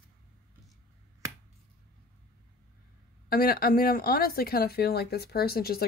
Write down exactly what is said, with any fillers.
I mean, I mean, I'm honestly kind of feeling like this person just like